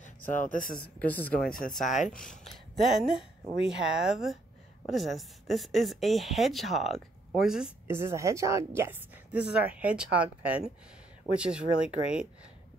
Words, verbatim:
So this is this is going to the side. Then we have, what is this? This is a hedgehog. Or is this is this a hedgehog? Yes. This is our hedgehog pen, which is really great.